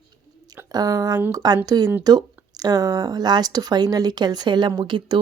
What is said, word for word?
ಹಂಗ್ ಅಂತೂ ಇಂತೂ last finally ಕೆಲಸ ಎಲ್ಲ ಮುಗೀತು.